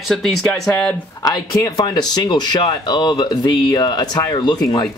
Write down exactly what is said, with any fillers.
that these guys had. I can't find a single shot of the uh, attire looking like